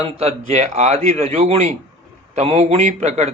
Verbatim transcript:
जे आदि रजोगुणी तमोगुणी प्रकृति